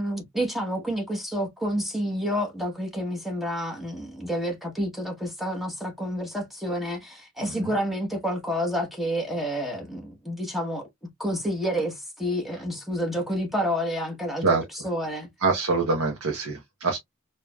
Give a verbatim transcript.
Mhmm, diciamo quindi questo consiglio, da quel che mi sembra, mhmm, di aver capito da questa nostra conversazione, è Mh-mh. sicuramente qualcosa che, ehm, diciamo consiglieresti, ehm, scusa il gioco di parole, anche ad altre Certo, persone. assolutamente sì. As